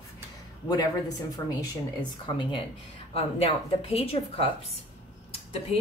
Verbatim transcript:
whatever this information is coming in. Um, now, the Page of Cups, the Page